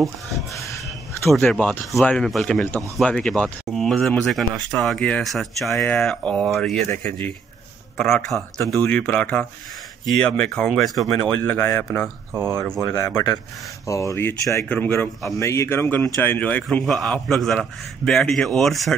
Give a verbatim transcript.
थोड़ी देर बाद वाईवे में पल के मिलता हूँ। वाईवे के बाद मज़े मज़े का नाश्ता आ गया है, ऐसा चाय है और ये देखें जी पराठा, तंदूरी पराठा। ये अब मैं खाऊंगा। इसको मैंने ऑयल लगाया अपना और वो लगाया बटर, और ये चाय गरम गरम। अब मैं ये गरम गरम चाय एंजॉय करूँगा। आप लोग ज़रा बैठिए और